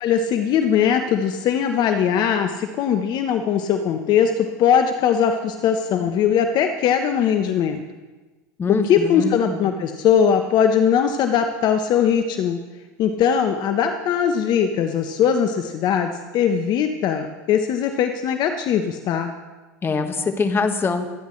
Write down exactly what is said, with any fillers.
Olha, seguir métodos sem avaliar se combinam com o seu contexto pode causar frustração, viu? E até queda no rendimento. O que funciona para Uhum. uma pessoa pode não se adaptar ao seu ritmo. Então, adaptar as dicas às suas necessidades evita esses efeitos negativos, tá? É, você tem razão.